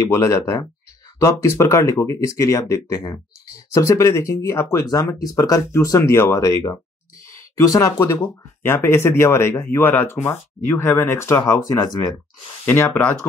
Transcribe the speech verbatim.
बोला जाता है, तो आप किस प्रकार लिखोगे इसके लिए आप देखते हैं। सबसे पहले देखेंगे आपको एग्जाम में किस प्रकार क्वेश्चन दिया हुआ रहेगा। क्वेश्चन आपको देखो यहाँ पे ऐसे दिया हुआ रहेगा, you are Rajkumar, you have an extra house in Ajmer, यानी आप राजकुमार